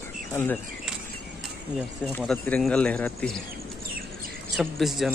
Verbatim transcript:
अंदर। यहाँ से हमारा तिरंगा लहराती है छब्बीस जनवरी।